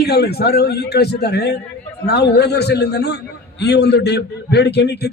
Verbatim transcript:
ಈಗ ಸರ್ ಈಗ ಕಳಿಸಿದ್ದಾರೆ. ನಾವು ಹೋದ ವರ್ಷದಿಂದನೂ ಈ ಒಂದು ಬೇಡಿಕೆಯನ್ನು